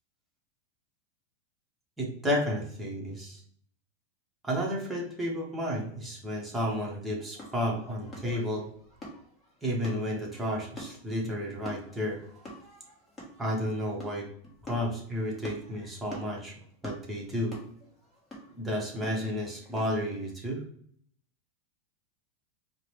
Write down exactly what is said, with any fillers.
It definitely is. Another pet peeve of mine is when someone leaves crumb on the table, even when the trash is literally right there. I don't know why crumbs irritate me so much, but they do. Does messiness bother you too?